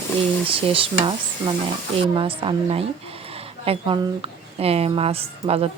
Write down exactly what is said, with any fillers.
এই শেষ মাছ, মানে এই মাছ আর নাই। এখন মাছ বাজার